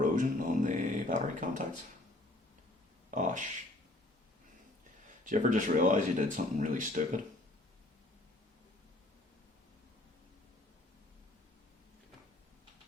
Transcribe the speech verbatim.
corrosion on the battery contacts. Oh, sh Do you ever just realise you did something really stupid?